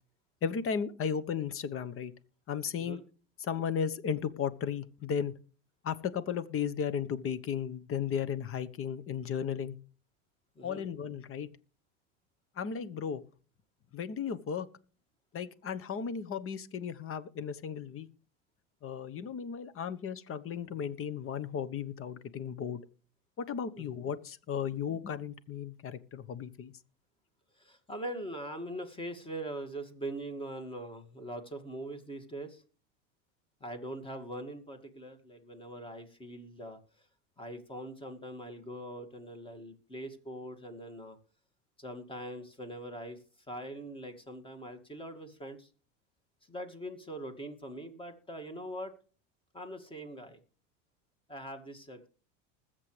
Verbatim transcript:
Every time I open Instagram, right, I'm seeing someone is into pottery, then after a couple of days they are into baking, then they are in hiking, in journaling, all in one, right? I'm like, bro, when do you work? Like, and how many hobbies can you have in a single week? Uh, you know, meanwhile, I'm here struggling to maintain one hobby without getting bored. What about you? What's uh, your current main character hobby phase? I mean, I'm in a phase where I was just binging on uh, lots of movies these days. I don't have one in particular. Like whenever I feel, uh, I found sometime I'll go out and I'll, I'll play sports, and then uh, sometimes whenever I find like sometime I'll chill out with friends. So that's been so routine for me. But uh, you know what? I'm the same guy. I have this uh,